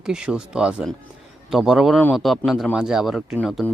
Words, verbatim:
কি সুস্থ আছেন। তো বরাবরের মতো আপনাদের মাঝে আবার একটি নতুন